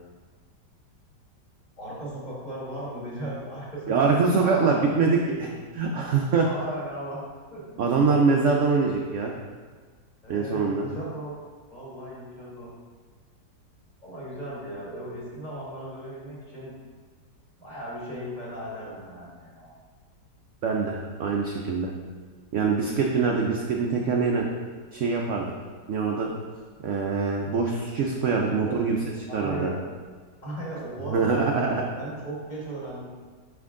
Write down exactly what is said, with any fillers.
Arka sokaklar var mı diyeceğim. Ya arka sokaklar bitmedik ki. Adamlar mezardan oynayacak ya. En sonunda. Vallahi imkanı var. Ama güzeldi ya. O eski zamanlara dönebilmek için bayağı bir şey feda ederdim yani. Ben de aynı şekilde. Yani bisiklet binerdik, bisikletin tekerleğine şey yapardık. Ne orada? Ee, boş su şişesi koyardık, motor gibi ses çıkarırdı. Aynen o arada ben çok geç öğrendim.